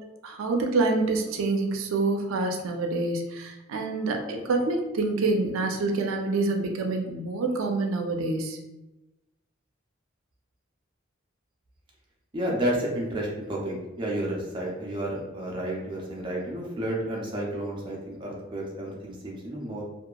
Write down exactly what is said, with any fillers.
how the climate is changing so fast nowadays, and it got me thinking natural calamities are becoming more common nowadays. Yeah, that's an interesting topic. Yeah, you are si- you are uh, right. You are saying right. You know, flood and cyclones. I think earthquakes. Everything seems you know more